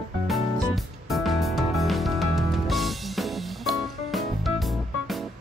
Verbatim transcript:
(no speech)